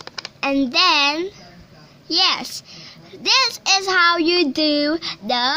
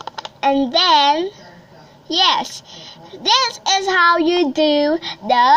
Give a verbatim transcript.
And then, yes, this is how you do the